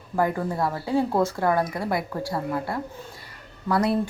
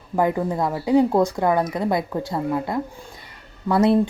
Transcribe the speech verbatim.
బయట ఉంది కాబట్టి నేను కోసుకురావడానికి బయటకు వచ్చాను అనమాట. మన ఇంట్లో